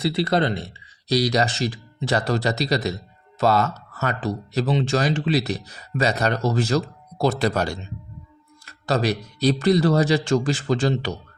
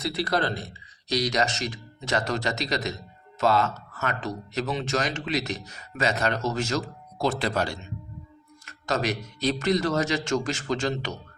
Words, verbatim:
পরিস্থিতির কারণে এই রাশির জাতক জাতিকাদের পা, হাঁটু এবং জয়েন্টগুলিতে ব্যথার অভিযোগ করতে পারেন। তবে এপ্রিল দু হাজার চব্বিশ পর্যন্ত